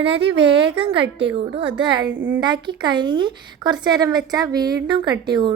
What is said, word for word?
അരി വേഗം കട്ടി കൂടും. അത് ഉണ്ടാക്കി കഴിഞ്ഞ് കുറച്ച് നേരം വെച്ചാൽ വീണ്ടും കട്ടി കൂടും.